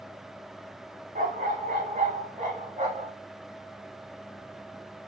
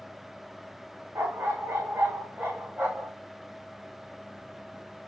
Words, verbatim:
(no speech)